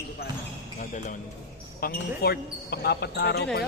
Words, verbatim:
Ah, dalawang. Pang fourth, pang apat na araw pa.